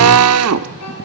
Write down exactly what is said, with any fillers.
(no speech)